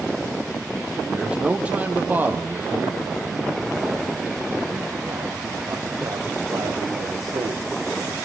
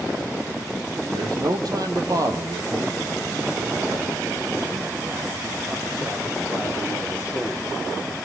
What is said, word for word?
There's no time to bottom.